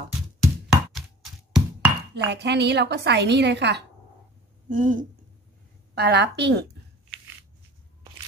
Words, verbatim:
แหลกแค่นี้เราก็ใส่นี่เลยค่ะนี่ปลาร้าปิ้ง